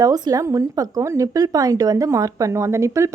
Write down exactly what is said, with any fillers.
ப்ளவுஸில் முன்பக்கம் nibble point வந்து மார்க் பண்ணும். அந்த நிப்பிள்